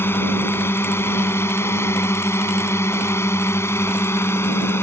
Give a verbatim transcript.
(no speech)